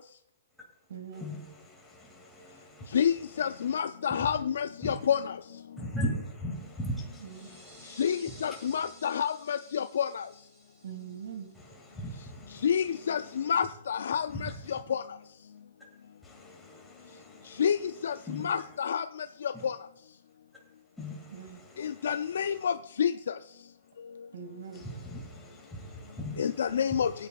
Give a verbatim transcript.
Jesus, Master, have mercy upon us. Jesus, Master, have mercy upon us. Jesus, Master, have mercy upon us. Jesus, Master, have mercy upon us. In the name of Jesus. In the name of Jesus.